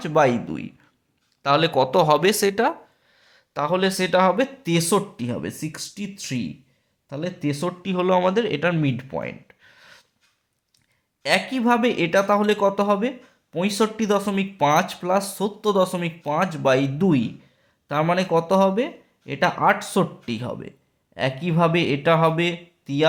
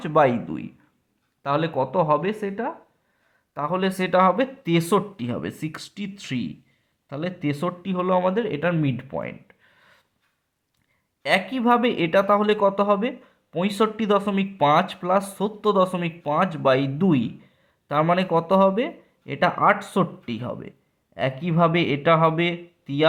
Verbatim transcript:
By দুই, তাহলে কত হবে সেটা? তাহলে সেটা হবে তেষট্টি হবে, সিক্সটি থ্রি। তাহলে তেষট্টি হলো আমাদের এটার মিড পয়েন্ট। একইভাবে এটা তাহলে কত হবে? পঁয়ষট্টি দশমিক পাঁচ প্লাস সত্তর দশমিক পাঁচ বাই দুই, তার মানে কত হবে? এটা আটষট্টি হবে। একইভাবে এটা হবে